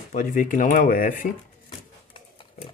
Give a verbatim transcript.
Pode ver que não é o F.